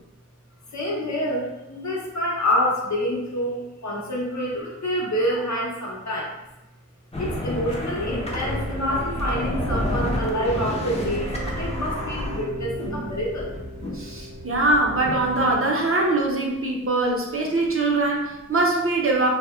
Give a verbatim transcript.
Same here. They spend hours digging through, concentrate with their bare hands sometimes. It's emotionally intense. Imagine finding someone alive after days. It must be witnessing a miracle. Yeah, but on the other hand, losing people, especially children, must be devastating.